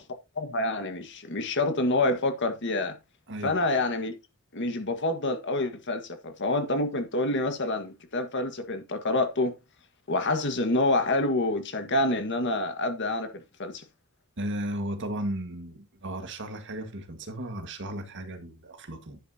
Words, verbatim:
بصراحة يعني مش مش شرط ان هو يفكر فيها. ايوه. فانا يعني مش مش بفضل قوي الفلسفة. فهو انت ممكن تقول لي مثلا كتاب فلسفي انت قرأته وحاسس ان هو حلو وتشجعني ان انا ابدا يعني في الفلسفة. آه، وطبعا لو هرشح لك حاجة في الفلسفة هرشح لك حاجة لأفلاطون.